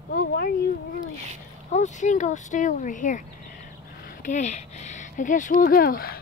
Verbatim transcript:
Well, why are you really... Oh, Cinco, stay over here. Okay, I guess we'll go.